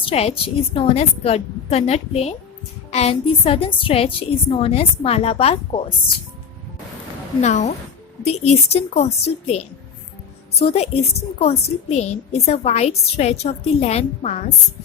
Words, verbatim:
stretch is known as Kannada Plain and the southern stretch is known as Malabar Coast. Now, the Eastern Coastal Plain. So the Eastern Coastal Plain is a wide stretch of the land mass